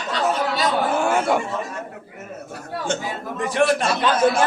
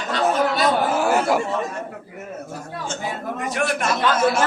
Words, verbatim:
เชื่อตามพระ